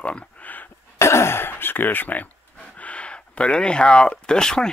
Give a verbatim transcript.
them. Excuse me. But anyhow, this one